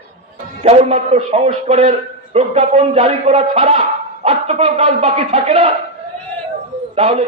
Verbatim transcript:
কেবলমাত্র সংস্কারের প্রজ্ঞাপন জারি করা ছাড়া আর তো কোনো কাজ বাকি থাকে না। তাহলে